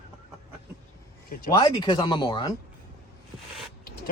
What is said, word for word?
Why? Because I'm a moron.